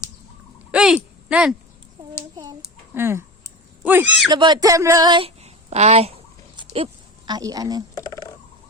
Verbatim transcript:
เฮ้ยนั่นอืมอุ้ยระเบิดเต็มเลยไปอึ๊บอ่ะอีกอันนึง